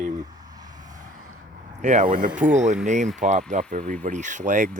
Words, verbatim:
Yeah, when the pool and name popped up, everybody slagged